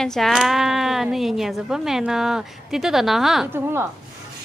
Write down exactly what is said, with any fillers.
Chà, nó nhà nhà Superman nó tí tôi tao nó ha.